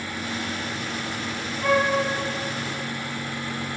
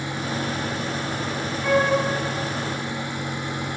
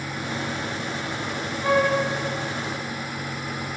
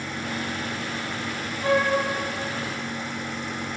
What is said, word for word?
(no speech)